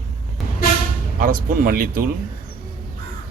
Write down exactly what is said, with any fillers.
அரை ஸ்பூன் மல்லித்தூள்,